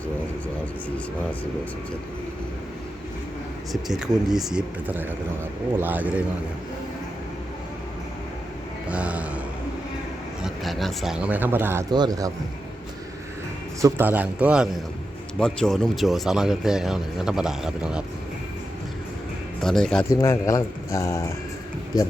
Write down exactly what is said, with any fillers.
สองสิบสามสิบสี่สิบห้าสิบหกสิบเจ็ดสิบเจ็ดคูณยี่สิบเป็นเท่าไหร่ครับพี่น้องครับโอ้ลายจะได้มากเนี่ยป้าอากาศงานสางก็ไม่ธรรมดาตัวนะครับซุปตาดังตัวเนี่ยบอสโจนุ่มโจสาวน้อยเพชรแพงเขาเนี่ยไม่ธรรมดาครับพี่น้องครับตอนนี้การทีมงานกำลังเตรียม